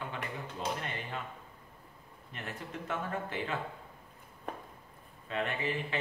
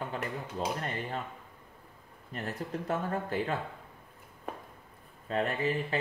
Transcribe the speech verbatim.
Không còn đem cái hộp gỗ thế này đi không? Nhà sản xuất tính toán nó rất kỹ rồi. Và đây cái